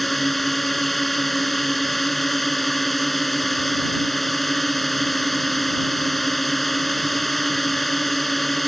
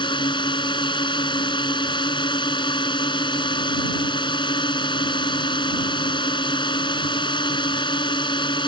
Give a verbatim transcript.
(no speech)